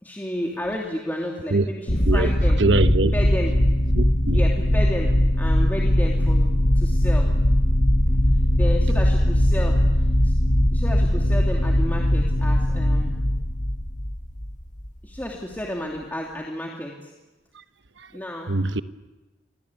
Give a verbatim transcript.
she arranged the groundnuts, like maybe she fried them, prepared them, yeah, prepared them and ready them for to sell. Then so that she could sell, so that she could sell them at the market as um, so that she could sell them at the, as, at the market. Now, Okay.